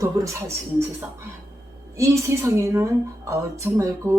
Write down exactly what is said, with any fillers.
더불어 살 수 있는 세상. 이 세상에는 어, 정말 그